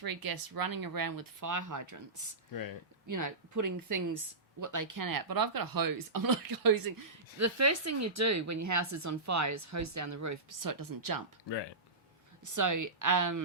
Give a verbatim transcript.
three guests running around with fire hydrants. Right. You know, putting things, what they can out. But I've got a hose. I'm like hosing. The first thing you do when your house is on fire is hose down the roof so it doesn't jump. Right. So, um...